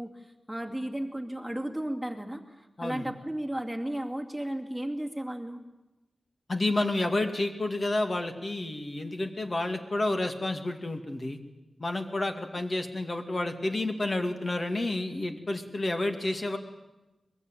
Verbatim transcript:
అది ఇది అని కొంచెం అడుగుతూ ఉంటారు కదా! అవునండి. అలాంటప్పుడు మీరు అదన్నీ అవాయిడ్ చేయడానికి ఏం చేసేవాళ్ళు? అది మనం అవాయిడ్ చేయకూడదు గదా! వాళ్ళకి ఎందుకంటే వాళ్ళకి కూడా ఓ రెస్పాన్సిబిలిటీ ఉంటుంది. మనం కూడా అక్కడ పని చేస్తున్నాం కాబట్టి వాళ్ళకి తెలియని పని అడుగుతున్నారని ఎట్టి పరిస్థితుల్లో అవాయిడ్ చేసేవాడిని